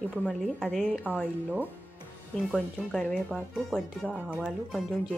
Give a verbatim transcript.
ఇప్పుడు మళ్ళీ అదే ఆయిల్లో ఇంకొంచెం కరివేపాకు, కొద్దిగా ఆవాలు, కొంచెం